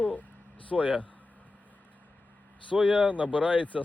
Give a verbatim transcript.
Соя. Соя набирається